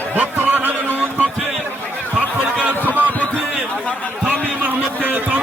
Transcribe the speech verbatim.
বর্তমান আন্দোলন করছে ছাত্রলীগের সভাপতি তামিম আহমদকে